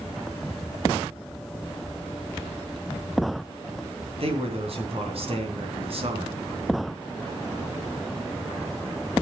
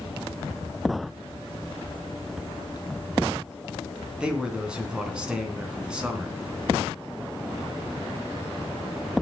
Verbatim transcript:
They were those who thought of staying there for the summer.